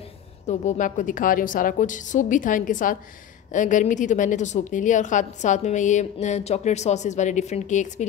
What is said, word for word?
तो वो मैं आपको दिखा रही हूँ सारा कुछ। सूप भी था इनके साथ, गर्मी थी तो मैंने तो सूप नहीं लिया, और साथ में मैं ये चॉकलेट सॉसेस वाले डिफरेंट केक्स भी